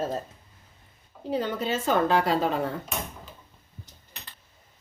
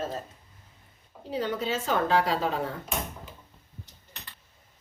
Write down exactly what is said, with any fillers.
അതെ, ഇനി നമുക്ക് രസം ഉണ്ടാക്കാൻ തുടങ്ങാം.